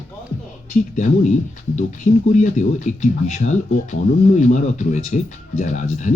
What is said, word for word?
ঠিক তেমনি দক্ষিণ কোরিয়াতেও একটি বিশাল ও অনন্য ইমারত রয়েছে যা রাজধানী